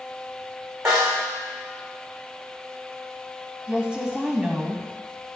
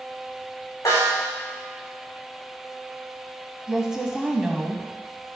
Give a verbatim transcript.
Yes, yes, I know.